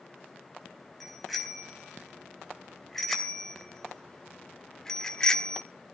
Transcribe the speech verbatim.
(no speech)